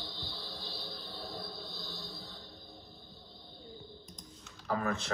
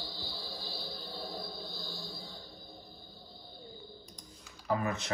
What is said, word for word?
I'm gonna check.